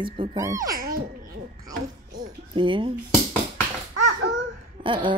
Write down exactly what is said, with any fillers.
Blue car. Yeah. Uh-oh. Uh-oh.